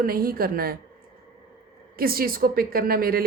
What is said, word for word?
नहीं करना है, किस चीज़ को पिक करना है मेरे लिए